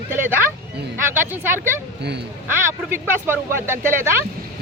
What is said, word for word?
తెలియదా నాకు వచ్చిన సార్కి అప్పుడు బిగ్ బాస్ పరుగు పోద్దని తెలియదా